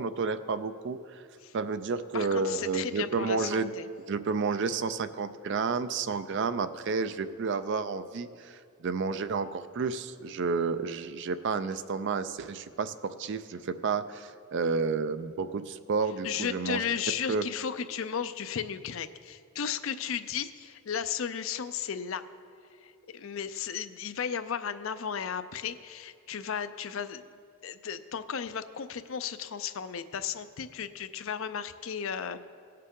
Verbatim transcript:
ne tolère pas beaucoup. Ça veut dire que Par contre, c'est euh, très je bien peux pour la manger, santé. je peux manger cent cinquante grammes, cent grammes. Après, je vais plus avoir envie de manger encore plus. Je, je- j'ai pas un estomac assez, je suis pas sportif, je fais pas euh, beaucoup de sport. Du coup, Je je te mange le très jure qu'il peu. faut que tu manges du fenugrec. Tout ce que tu dis, la solution, c'est là. Mais c'est- il va y avoir un avant et un après. Tu vas, tu vas, ton corps, il va complètement se transformer. Ta santé, tu, tu, tu vas remarquer. euh,